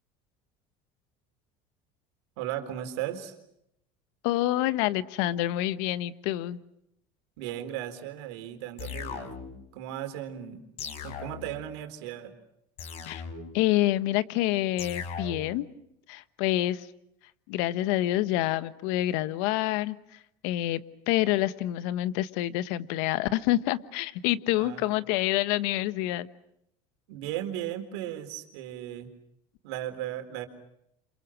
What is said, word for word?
Hola, ¿cómo estás? Hola, Alexander, muy bien. ¿Y tú? Bien, gracias. Ahí dándole. ¿Cómo vas en... ¿Cómo cómo te ha ido en la universidad? Eh, mira que bien, pues gracias a Dios ya me pude graduar, eh, pero lastimosamente estoy desempleada. ¿Y tú, cómo te Ah, ha ido en la universidad? bien, bien, pues eh, la verdad,